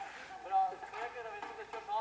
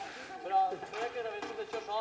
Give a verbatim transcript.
Pero, ¿crees que de veintiocho